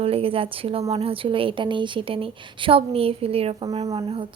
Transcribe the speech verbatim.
লেগে যাচ্ছিলো, মনে হচ্ছিলো এটা নেই সেটা নেই, সব নিয়ে ফেলি এরকম আমার মনে হচ্ছে।